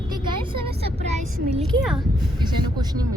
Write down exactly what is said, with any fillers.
ਤੇ ਗਾਇਸ ਸਾਨੂੰ ਸਰਪ੍ਰਾਈਜ਼ ਮਿਲ ਗਿਆ। ਕਿਸੇ ਨੂੰ ਕੁਝ ਨਹੀਂ